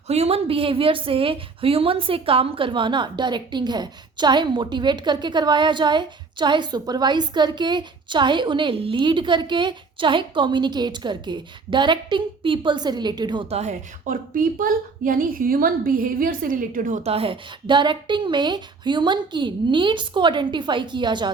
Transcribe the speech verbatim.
Human behaviour से, human से काम करवाना डायरेक्टिंग है, चाहे मोटिवेट करके करवाया जाए, चाहे सुपरवाइज करके, चाहे उन्हें लीड करके, चाहे कम्युनिकेट करके। डायरेक्टिंग पीपल से रिलेटेड होता है और पीपल यानी ह्यूमन बिहेवियर से रिलेटेड होता है। डायरेक्टिंग में ह्यूमन की नीड्स को आइडेंटिफाई किया जाता है।